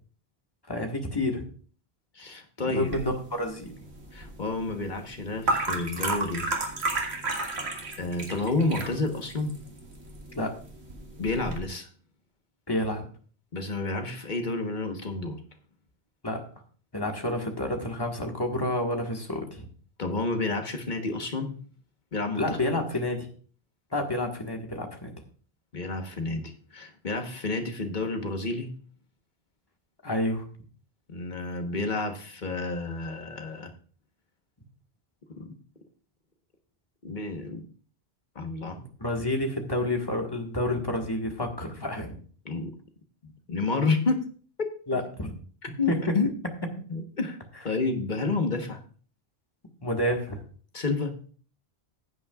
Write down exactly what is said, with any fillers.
في كتير. طيب ممكن ناخد برازيل. هو ما بيلعبش لا في الدوري. آه، طب هو معتزل اصلا؟ لا، بيلعب لسه؟ بيلعب. بس ما بيلعبش في اي دوري من اللي انا قلتهم دول. لا، بيلعبش ولا في الدوريات الخمسة الكبرى ولا في السعودي. طب هو ما بيلعبش في نادي اصلا؟ بيلعب لا، منتخب؟ بيلعب في نادي. لا، بيلعب في نادي بيلعب في نادي. بيلعب في نادي. بيلعب في نادي في الدوري البرازيلي. ايوه. ن- بيلعب في آه، بي... الله. برازيلي في الدوري الفر... الدوري البرازيلي، فكر في حاجة. نيمار. لا. طيب هل هو مدافع؟ مدافع. سيلفا.